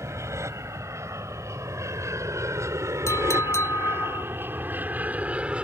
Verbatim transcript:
(no speech)